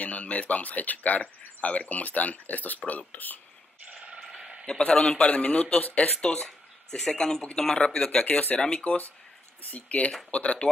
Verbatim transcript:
En un mes vamos a checar a ver cómo están estos productos. Ya pasaron un par de minutos. Estos se secan un poquito más rápido que aquellos cerámicos. Así que otra toalla.